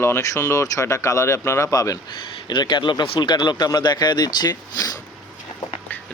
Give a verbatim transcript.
অনেক সুন্দর ছয়টা কালারে আপনারা পাবেন। এটার ক্যাটালগটা ফুল ক্যাটালগটা আমরা দেখায় দিচ্ছি।